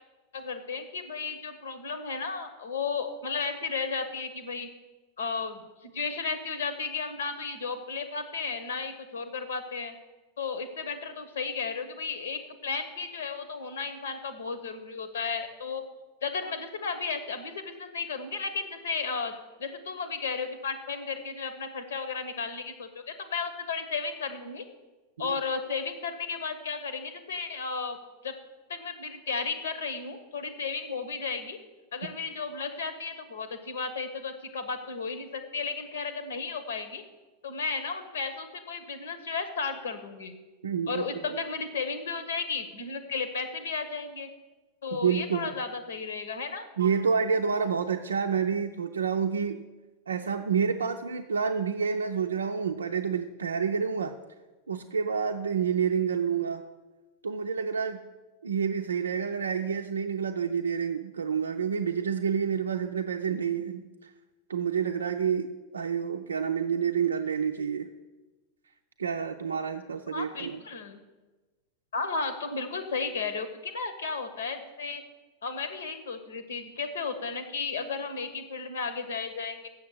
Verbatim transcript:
क्या करते हैं कि भाई जो प्रॉब्लम है ना, वो मतलब ऐसी रह जाती है कि भाई सिचुएशन ऐसी हो जाती है कि हम ना तो ये जॉब ले पाते हैं ना ही कुछ और कर पाते हैं। तो इससे बेटर तो सही कह रहे हो कि भाई एक प्लान भी जो है वो तो होना इंसान का बहुत जरूरी होता है। तो अगर मैं जैसे मैं अभी ऐसे अभी से बिजनेस नहीं करूंगी, लेकिन जैसे अ, जैसे तुम अभी कह रहे हो कि पार्ट टाइम करके जो है अपना खर्चा वगैरह निकालने की सोचोगे, तो मैं उसमें थोड़ी सेविंग कर लूंगी। और सेविंग करने के बाद क्या करेंगे, जैसे अ, जब तक मैं मेरी तैयारी कर रही हूँ थोड़ी सेविंग हो भी जाएगी। अगर मेरी जॉब लग जाती है तो बहुत अच्छी बात है, इससे तो अच्छी का बात कोई हो ही नहीं सकती है। लेकिन खैर अगर नहीं हो पाएगी तो मैं है ना उन पैसों से कोई बिजनेस जो है स्टार्ट कर दूंगी। और उस बिल्कुल तब तक मेरी सेविंग भी हो जाएगी, बिजनेस के लिए पैसे भी आ जाएंगे। तो ये बिल्कुल। थोड़ा ज्यादा सही रहेगा, है ना। ये तो आइडिया तुम्हारा बहुत अच्छा है। मैं भी सोच रहा हूँ कि ऐसा मेरे पास भी प्लान भी है। मैं सोच रहा हूँ पहले तो मैं तैयारी करूंगा, उसके बाद इंजीनियरिंग कर लूंगा। तो मुझे लग रहा है ये भी सही रहेगा। अगर आई ए एस नहीं निकला तो इंजीनियरिंग करूंगा, क्योंकि बिजनेस के लिए मेरे पास इतने पैसे नहीं है। तो मुझे लग रहा है कि आई क्या नाम इंजीनियरिंग कर लेनी चाहिए। क्या है तुम्हारा इस पर हाँ सजेशन? बिल्कुल। हाँ हाँ, तुम बिल्कुल सही कह रहे हो, क्योंकि ना क्या होता है जैसे अ, मैं भी यही सोच रही थी, कैसे होता है ना कि अगर हम एक ही फील्ड में आगे जाए जाएंगे